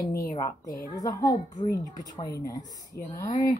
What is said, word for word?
near up there. There's a whole bridge between us, you know.